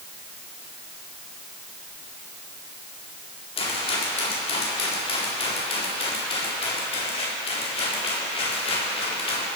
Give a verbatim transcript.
(no speech)